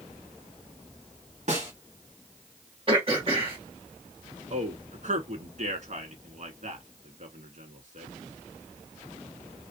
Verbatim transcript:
Oh, Kirk wouldn't dare try anything like that, the Governor General said.